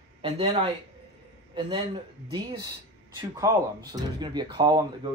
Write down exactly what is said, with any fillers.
And then I, and then these two columns, so there's going to be a column that goes